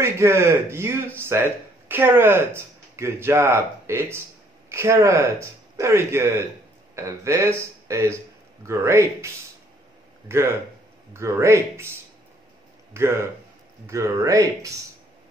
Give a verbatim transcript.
Very good. You said carrot. Good job. It's carrot. Very good. And this is grapes. G, grapes. G, grapes.